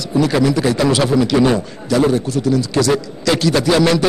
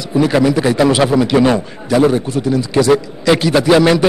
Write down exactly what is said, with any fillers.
únicamente Cayetano Zafra metió, no, ya los recursos tienen que ser equitativamente